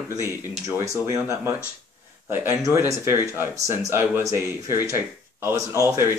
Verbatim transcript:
don't really enjoy Sylveon that much. Like, I enjoyed it as a fairy type, since I was a fairy type, I was an all fairy